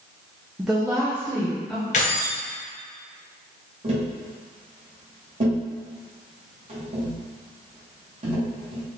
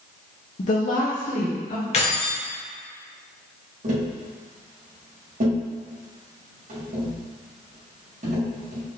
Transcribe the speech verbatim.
The lastly of